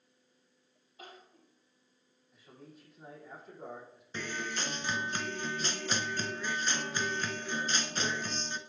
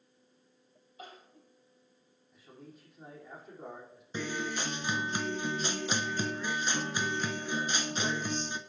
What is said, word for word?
I shall meet you tonight after dark.